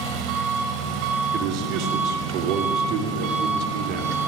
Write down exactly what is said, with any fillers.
It is useless to warn the student that he must be natural.